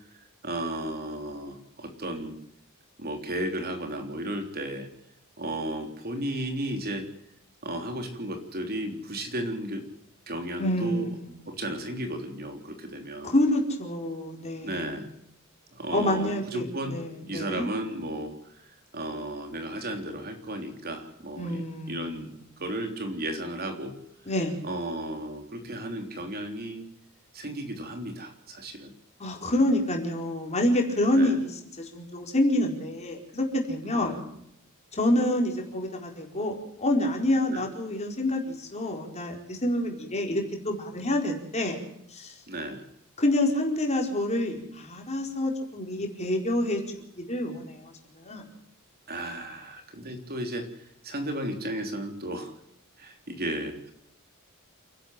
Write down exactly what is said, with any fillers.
어 어떤 뭐 계획을 하거나 뭐 이럴 때 어 본인이 이제 어 하고 싶은 것들이 무시되는 그 경향도 네. 없지 않아 생기거든요, 그렇게 되면. 그렇죠. 네. 네. 어 어 만약에 무조건 네 이 네. 사람은 뭐 어 '내가 하자는 대로 할 거니까.' 뭐 이 음. 이런 거를 좀 예상을 하고 네. 어 그렇게 하는 경향이 생기기도 합니다, 사실은. 아 그러니깐요. 만약에 그런 일이 네. 진짜 종종 생기는데 그렇게 되면 네. 저는 이제 거기다가 대고 "어 네 아니야. 네. 나도 이런 생각이 있어. 나 내 생각은 이래." 이렇게 또 말을 해야 되는데 네. 그냥 상대가 저를 알아서 쪼끔 미리 배려해 주기를 원해요, 저는. 아 근데 또 이제 상대방 입장에서는 또 이게